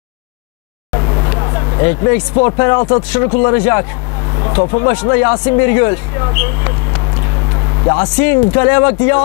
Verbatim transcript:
Ekmekspor penaltı atışını kullanacak. Topun başında Yasin Birgül. Yasin kaleye baktı.